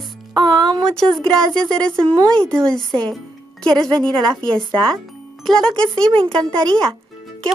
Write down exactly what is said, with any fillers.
Oh, muchas gracias, eres muy dulce. ¿Quieres venir a la fiesta? Claro que sí, me encantaría. ¡Qué